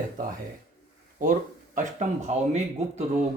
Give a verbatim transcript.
रहता है और अष्टम भाव में गुप्त रोग